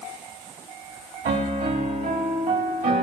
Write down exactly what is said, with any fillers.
(no speech)